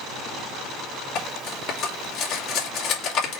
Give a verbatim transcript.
(no speech)